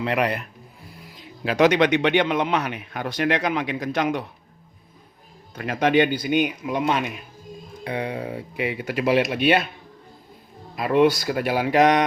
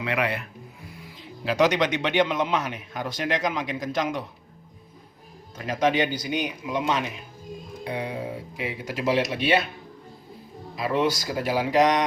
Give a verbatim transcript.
merah ya. Nggak tahu tiba-tiba dia melemah nih. Harusnya dia kan makin kencang tuh. Ternyata dia di sini melemah nih. E, oke, kita coba lihat lagi ya. Arus kita jalankan.